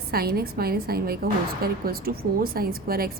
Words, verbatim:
sine x minus sign Y का whole square equals to four sine square x